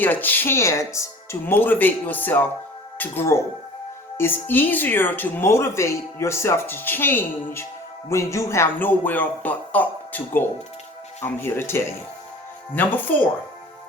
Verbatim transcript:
a chance to motivate yourself to grow. It's easier to motivate yourself to change when you have nowhere but up to go. I'm here to tell you. Number four,